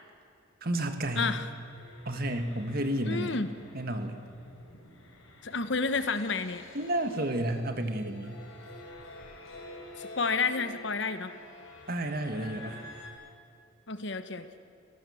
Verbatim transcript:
คำสาปไก่อ่ะโอเคผมไม่เคยได้ยินอืมอันนี้แน่นอนเลยอ่ะคุณยังไม่เคยฟังใช่ไหมอันนี้ไม่น่าเคยนะเอาเป็นไงเป็นไงสปอยได้ใช่ไหมสปอยได้อยู่เนาะได้ได้อยู่ได้อยู่ปะโอเคโอเคโอเค